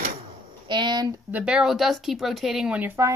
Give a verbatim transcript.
And the barrel does keep rotating when you're firing.